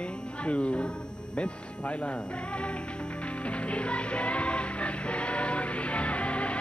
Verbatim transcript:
to Miss Thailand.